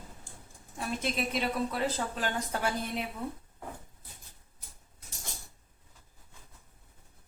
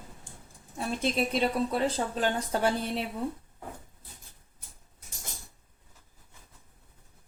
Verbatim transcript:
আমি ঠিক একই রকম করে সবগুলো নাস্তা বানিয়ে নেব।